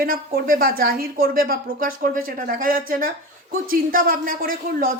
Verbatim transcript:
Open up করবে বা জাহির করবে বা প্রকাশ করবে সেটা দেখা যাচ্ছে না। খুব চিন্তা ভাবনা করে খুব লজ্জা